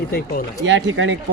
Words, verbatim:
इथे पावला या ठिकाणी